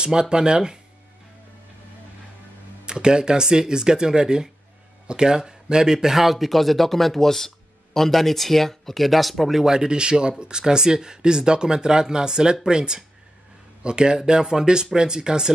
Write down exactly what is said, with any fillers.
smart panel. Okay, you can see it's getting ready. Okay, maybe perhaps because the document was underneath here. Okay, that's probably why it didn't show up. You can see this is document right now. Select print. Okay, then from this print you can select